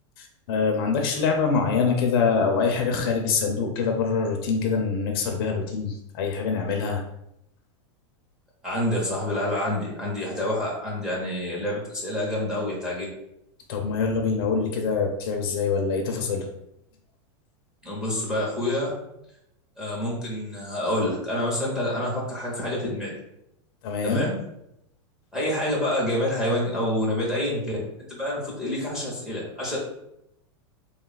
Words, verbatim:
آه، ما عندكش لعبة معينة كده أو أي حاجة خارج الصندوق كده بره الروتين كده نكسر بيها الروتين أي حاجة نعملها؟ عندي يا صاحبي لعبة، عندي عندي هتبقى عندي يعني لعبة أسئلة جامدة أوي تعجبك. طب ما يلا بينا، قول لي كده بتلعب ازاي ولا ايه تفاصيلها؟ بص بقى يا أخويا، آه، ممكن أقول لك أنا مثلا، أنت أنا أفكر حاجة في حاجة في دماغي. تمام. تمام. أي حاجة بقى، جماد، حيوان أو نبات، أيا كان. أنت بقى المفروض ليك عشر أسئلة عشر.